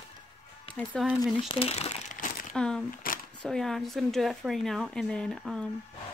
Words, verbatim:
I still haven't finished it. Um, so yeah, I'm just gonna do that for right now, and then um,